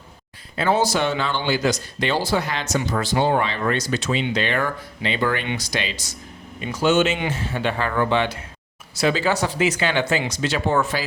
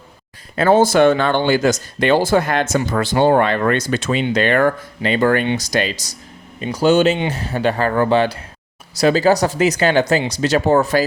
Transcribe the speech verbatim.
And also, not only this, they also had some personal rivalries between their neighboring states, including the Hyderabad. So because of these kind of things, Bijapur faced